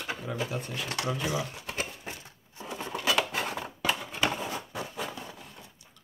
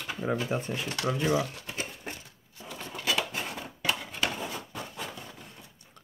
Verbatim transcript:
Grawitacja się sprawdziła.